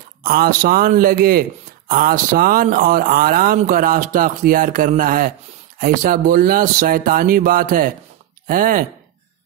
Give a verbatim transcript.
आसान लगे, आसान और आराम का रास्ता अख्तियार करना है, ऐसा बोलना शैतानी बात है, हैं?